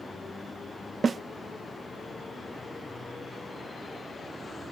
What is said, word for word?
(no speech)